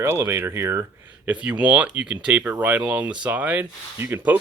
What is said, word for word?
elevator here. If you want, you can tape it right along the side. You can poke